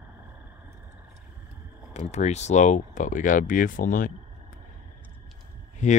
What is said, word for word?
Been pretty slow, but we got a beautiful night here.